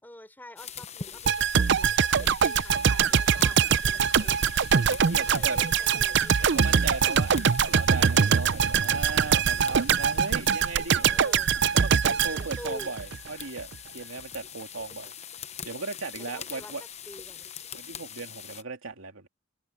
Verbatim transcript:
เออใช่อ้อชอบเพลงอ้อเป็นคนชอบเพลงชอบเพลงที่ท้าทายแล้วก็เนี่ยถ้าเกิดมั่นใจแล้วว่าเราได้น้องอ่ามันเอาชนะเฮ้ยยังไงดีก็มันจัดโปรเปิดซองบ่อยข้อดีอ่ะเกมนี้มันจัดโปรซองบ่อยเดี๋ยวมันก็จะจัดอีกแล้ววันวันวันที่หกเดือนหกเดี๋ยวมันก็จะจัดอะไรแบบนี้